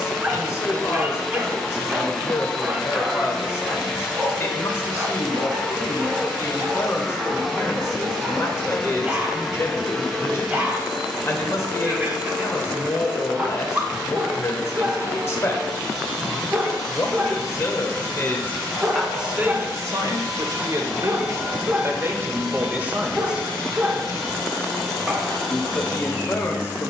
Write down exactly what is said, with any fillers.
And it must be able to tell us more or less what notices we expect. What I observe is at the stage of science which we as believers took a dating for this science, that the inference from